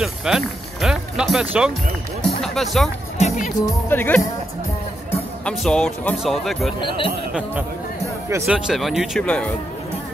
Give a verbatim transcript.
Ben, eh? Not a bad song. Not a bad song. Very good. I'm sold. I'm sold. They're good. I'm going to search them on YouTube later on.